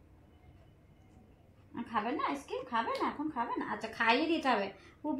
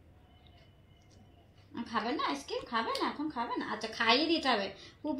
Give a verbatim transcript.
খাবেন না আইসক্রিম? খাবেন না এখন? খাবেন না? আচ্ছা খাইয়ে দিতে হবে।